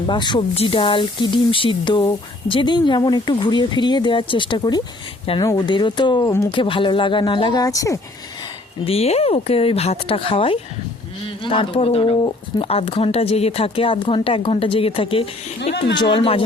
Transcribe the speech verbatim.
বা সবজি ডাল কি ডিম সিদ্ধ, যেদিন যেমন একটু ঘুরিয়ে ফিরিয়ে দেওয়ার চেষ্টা করি, কেন ওদেরও তো মুখে ভালো লাগা না লাগা আছে। দিয়ে ওকে ওই ভাতটা খাওয়াই, তারপর ও আধ ঘন্টা জেগে থাকে, আধ ঘন্টা এক ঘন্টা জেগে থাকে, একটু জল মাঝে